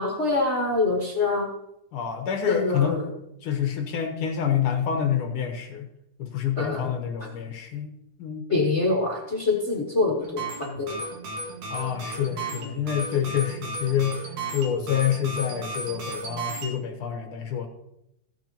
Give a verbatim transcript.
会啊，有时啊，啊，但是那可能个就是是偏偏向于南方的那种面食，就不是北方的呃那种面食。嗯。饼也有啊，就是自己做的不多，反正啊，是的，是的，因为对，确实，其实就我虽然是在这个北方，是一个北方人，但是我